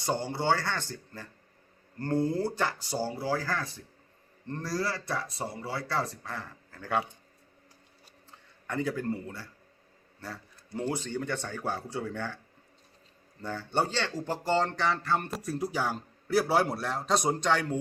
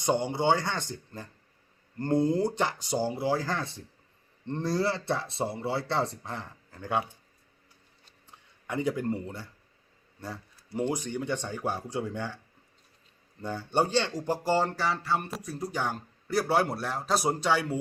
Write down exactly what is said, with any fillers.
สองร้อยห้าสิบนะหมูจะสองร้อยห้าสิบเนื้อจะสองร้อยเก้าสิบห้าเห็นไหมครับอันนี้จะเป็นหมูนะนะหมูสีมันจะใสกว่าคุณผู้ชมเห็นไหมฮะนะเราแยกอุปกรณ์การทำทุกสิ่งทุกอย่างเรียบร้อยหมดแล้วถ้าสนใจหมู